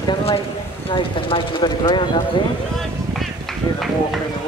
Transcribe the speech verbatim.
Can they, they can make a bit of ground up there. There's a walk in the